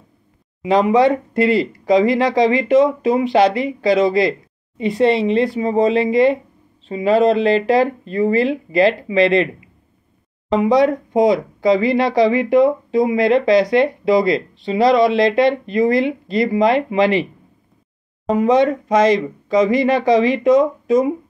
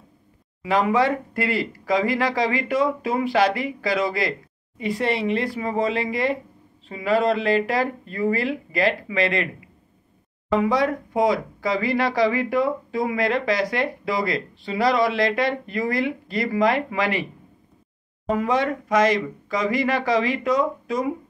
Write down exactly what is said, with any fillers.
Number three, कभी ना कभी तो तुम शादी करोगे। इसे इंग्लिश में बोलेंगे सूनर और letter you will get married. Number four, कभी ना कभी तो तुम मेरे पैसे दोगे। सूनर और letter you will give my money. Number five, कभी ना कभी तो तुम